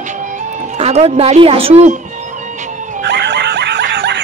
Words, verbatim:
আগত বাড়ি আসুক।